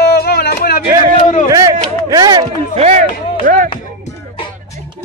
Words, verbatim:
¡Vamos, la buena fiesta! ¡Eh, eh, eh, eh!